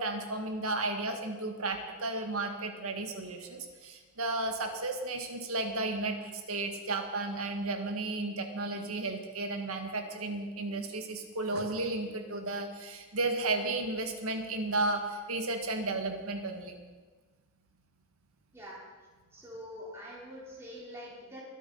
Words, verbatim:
transforming the ideas into practical market ready solutions. The success nations like the United States, Japan, and Germany in technology, healthcare, and manufacturing industries is closely linked to the their heavy investment in the research and development only. Yeah. So I would say like the